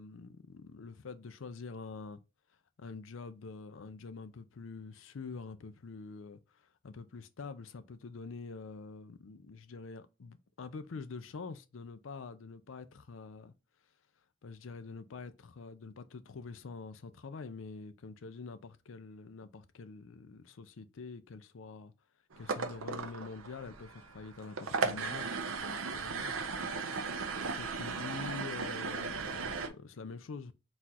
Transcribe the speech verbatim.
le fait de choisir un, un job, euh, un job un peu plus sûr, un peu plus, euh, un peu plus stable, ça peut te donner, euh, je dirais, un un peu plus de chance de ne pas, de ne pas être, euh, bah, je dirais, de ne pas être, euh, de ne pas te trouver sans, sans travail. Mais comme tu as dit, n'importe quelle, n'importe quelle société, qu'elle soit, qu'elle soit de renommée mondiale, elle peut faire faillite à n'importe quel moment. Ceci dit, euh, c'est la même chose